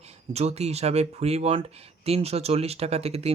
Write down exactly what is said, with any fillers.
জ্যোতি হিসাবে free bond তিনশো চল্লিশ টাকা থেকে তিন